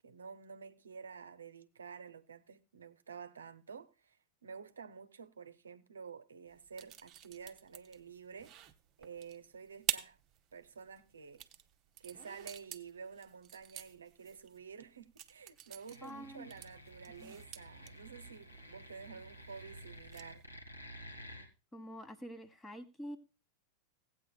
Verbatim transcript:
que no, no me quiera dedicar a lo que antes me gustaba tanto. Me gusta mucho, por ejemplo, eh, hacer actividades al aire libre. Eh, soy de estas personas que, que sale y ve una montaña y la quiere subir. Me gusta mucho la naturaleza. No sé si vos tenés algún hobby similar. Como hacer el hiking.